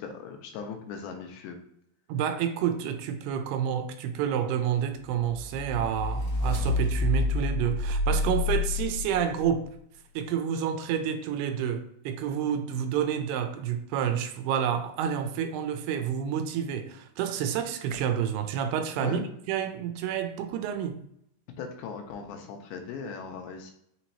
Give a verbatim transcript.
Heu, je t'avoue que mes amis fument. Bah, écoute, tu peux comment tu peux leur demander de commencer à à stopper de fumer tous les deux. Parce qu'en fait, si c'est un groupe et que vous entraidez tous les deux et que vous vous donnez de du punch, voilà, allez, on fait on le fait, vous vous motivez. Peut-être c'est ça que ce que tu as besoin. Tu n'as pas de famille, Ouais, tu as tu as beaucoup d'amis. peut-être qu'on qu'on va s'entraider et on va réussir.